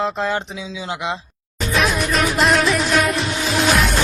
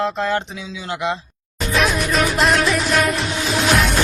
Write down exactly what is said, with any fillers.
काय अडचण येऊन देऊ नका.